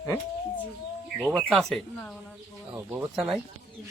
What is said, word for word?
হ্যাঁ বউ বাচ্চা আছে? বউ বাচ্চা নাই?